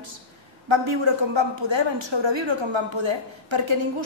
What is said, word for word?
van viure com van poder, van sobreviure com van poder, perquè ningú